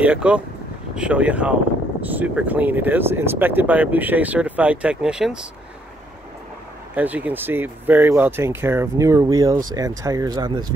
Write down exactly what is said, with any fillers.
vehicle, show you how super clean it is. Inspected by our Boucher certified technicians. As you can see, very well taken care of. Newer wheels and tires on this vehicle.